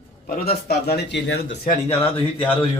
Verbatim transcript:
ਪਰ ਉਹਦਾ ਉਸਤਾਦਾਂ ਨੇ ਚੇਲਿਆਂ ਨੂੰ ਦੱਸਿਆ ਨਹੀਂ ਜਾਣਾ, ਤੁਸੀਂ ਤਿਆਰ ਹੋ ਜਿਓ।